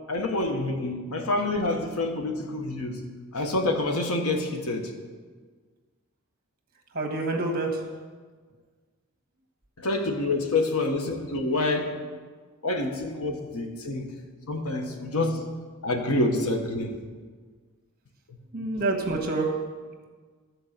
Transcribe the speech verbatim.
I know what you mean. My family has different political views, and sometimes conversation gets heated. How do you handle that? I try to be respectful and listen to why why they think what they think. Sometimes we just agree or disagree. Mm, that's mature.